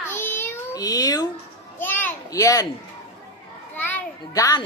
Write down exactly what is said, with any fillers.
you U N গান